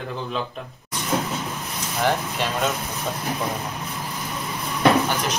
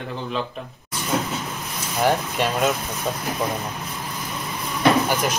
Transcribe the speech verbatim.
দেখো ব্লগটা। হ্যাঁ ক্যামেরার ফোকাস করে না। আচ্ছা